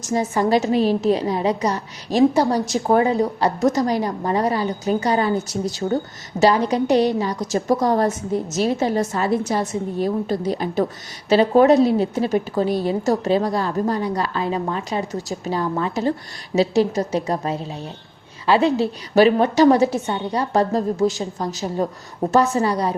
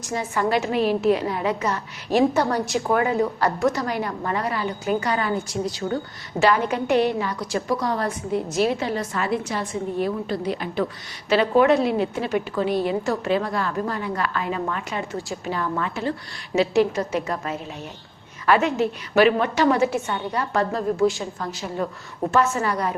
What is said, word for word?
వచ్చిన సంఘటన ఏంటి అని అడగ్గా, ఇంత మంచి కోడలు అద్భుతమైన మనవరాలు క్లింకారాన్ని ఇచ్చింది చూడు, దానికంటే నాకు చెప్పుకోవాల్సింది, జీవితంలో సాధించాల్సింది ఏముంటుంది అంటూ తన కోడల్ని నెత్తిన పెట్టుకొని ఎంతో ప్రేమగా అభిమానంగా ఆయన మాట్లాడుతూ చెప్పిన ఆ మాటలు నెట్టింట్లో తెగ వైరల్ అయ్యాయి. అదండి మరి మొట్టమొదటిసారిగా పద్మవిభూషణ్ ఫంక్షన్లో ఉపాసన గారు